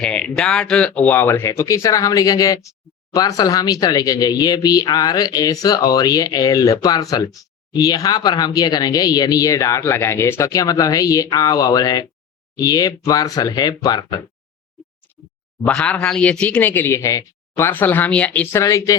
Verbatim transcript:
है, dart vowel है। तो किस तरह हम लिखेंगे, पार्सल हम इस तरह लिखेंगे, ये पी आर एस और ये एल पार्सल। यहाँ पर हम क्या करेंगे, यानी ये डार्ट लगाएंगे। इसका क्या मतलब है, ये आ वावल है, ये पार्सल है, पार्सल। बहरहाल ये सीखने के लिए है। पार्सल हम या इस तरह लिखते हैं